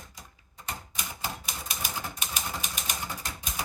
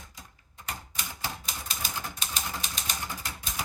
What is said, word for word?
(no speech)